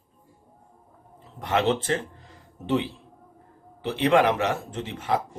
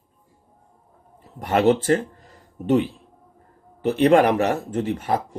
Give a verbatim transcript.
ভাগ হচ্ছে দুই। তো এবার আমরা যদি ভাগ